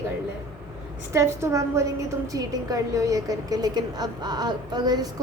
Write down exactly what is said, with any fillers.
कर ले। स्टेप्स तो मैम बोलेंगे तुम चीटिंग कर लो ये करके, लेकिन अब आप अगर इसको